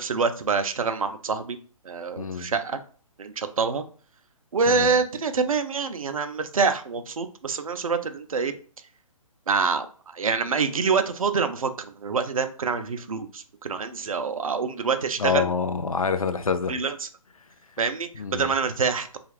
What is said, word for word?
نفس الوقت بشتغل مع واحد صاحبي آه، في إمم. شقة بنشطبها، تمام. والدنيا تمام يعني أنا مرتاح ومبسوط، بس في نفس الوقت اللي أنت إيه مع يعني لما يجي لي وقت فاضي أنا بفكر إن الوقت ده ممكن أعمل فيه فلوس، ممكن أنزل أو أقوم دلوقتي أشتغل آه، عارف أنا الإحساس ده. فريلانسر، فاهمني؟ بدل ما إمم. أنا مرتاح. طب